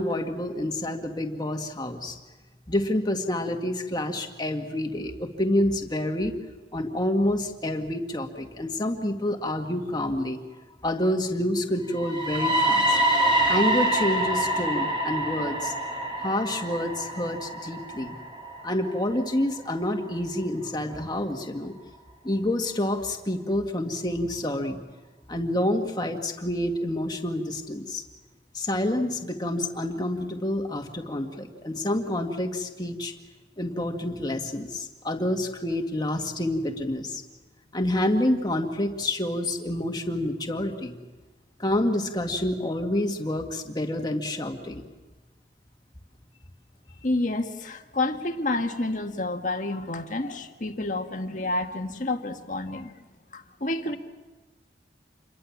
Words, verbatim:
unavoidable inside the big boss house. Different personalities clash every day, opinions vary on almost every topic, and some people argue calmly, others lose control very fast. Anger changes tone and words. Harsh words hurt deeply. And apologies are not easy inside the house, you know. Ego stops people from saying sorry, and long fights create emotional distance. Silence becomes uncomfortable after conflict, and some conflicts teach important lessons, others create lasting bitterness. And handling conflict shows emotional maturity. Calm discussion always works better than shouting. Yes, conflict management is uh, very important. People often react instead of responding. Quick